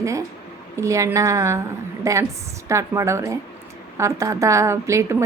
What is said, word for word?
ಇಲ್ಲಿ ಅಣ್ಣ dance start ಮಾಡವ್ರೆ. ಅವ್ರ ತಾತ ಪ್ಲೇಟ್